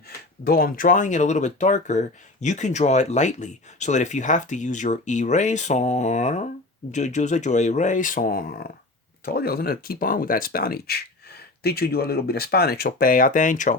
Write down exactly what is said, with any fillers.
Though I'm drawing it a little bit darker, you can draw it lightly, so that if you have to use your eraser, use your eraser. Told you I was going to keep on with that Spanish. Teach you a little bit of Spanish, so pay attention.